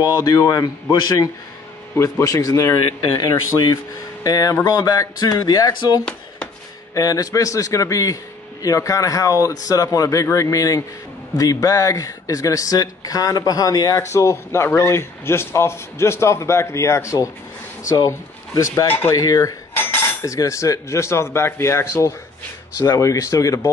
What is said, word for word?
All D O M bushing with bushings in there and inner sleeve, and we're going back to the axle, and it's basically just going to be, you know, kind of how it's set up on a big rig, meaning the bag is going to sit kind of behind the axle, not really, just off just off the back of the axle. So this back plate here is going to sit just off the back of the axle, so that way we can still get a bolt